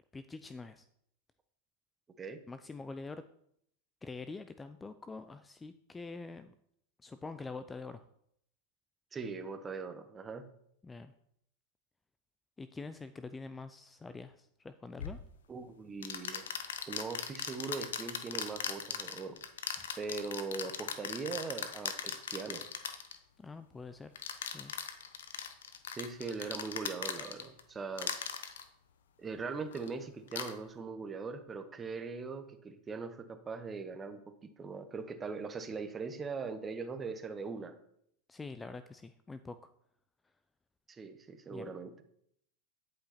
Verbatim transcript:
Pichichi no es. Ok. Máximo goleador, creería que tampoco, así que supongo que la bota de oro. Sí, bota de oro. Ajá. Bien. ¿Y quién es el que lo tiene más? ¿Sabrías responderlo? Uy, no estoy seguro de quién tiene más botas de oro, pero apostaría a Cristiano. Ah, puede ser. Sí, sí, sí, él era muy goleador, la verdad. O sea, eh, realmente Messi y Cristiano los dos son muy goleadores, pero creo que Cristiano fue capaz de ganar un poquito más. Creo que tal vez, o sea, si la diferencia entre ellos dos debe ser de una. Sí, la verdad que sí, muy poco. Sí, sí, Bien. seguramente.